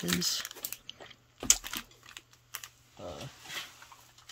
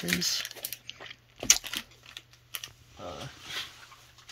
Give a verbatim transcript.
is uh,